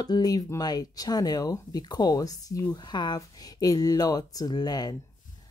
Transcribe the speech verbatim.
leave my channel because you have a lot to learn.